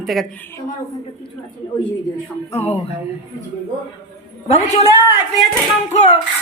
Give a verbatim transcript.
বাবু চলে আয়, পেয়েছে শঙ্খ।